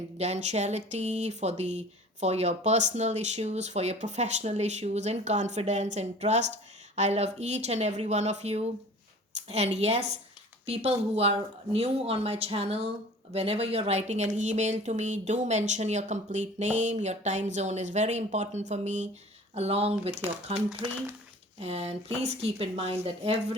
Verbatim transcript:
confidentiality, for the for your personal issues, for your professional issues, and confidence and trust. I love each and every one of you. And yes, people who are new on my channel, whenever you're writing an email to me, do mention your complete name. Your time zone is very important for me, along with your country. And please keep in mind that every